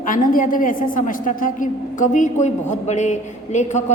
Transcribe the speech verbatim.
आनंद यादव ऐसा समझता था कि कवि कोई बहुत बड़े लेखक